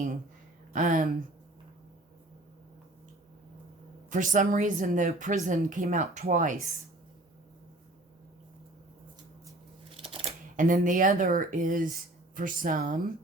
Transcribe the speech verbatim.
Um, for some reason, the prison came out twice. And then the other is, for some,